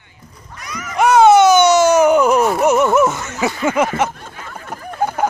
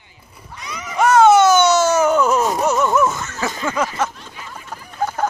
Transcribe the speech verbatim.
Oh!